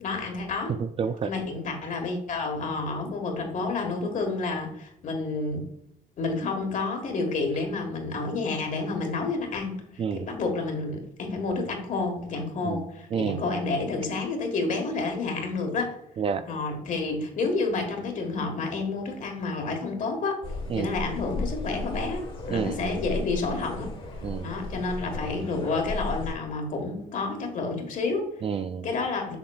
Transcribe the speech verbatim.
Nó ăn cái đó. Đúng Nhưng thật. mà hiện tại là bây giờ, ờ, ở khu vực thành phố là nuôi thú cưng là mình mình không có cái điều kiện để mà mình ở nhà để mà mình nấu cho nó ăn, thì Ừm. bắt buộc là mình em phải mua thức ăn khô, dạng Ừm, khô, thức ăn ừm. khô em để từ sáng cho tới chiều bé có thể ở nhà ăn được đó. Dạ. Rồi, thì nếu như mà trong cái trường hợp mà em mua thức ăn mà loại không tốt á, thì nó Ừm. lại ảnh hưởng tới sức khỏe của bé, rồi nó Ừm. sẽ dễ bị sỏi thận. Ừm. Đó, cho nên là phải lựa cái loại nào mà cũng có chất lượng chút xíu, Ừm. cái đó là